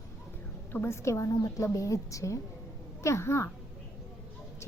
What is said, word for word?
તો બસ કહેવાનો મતલબ એ જ છે કે હા,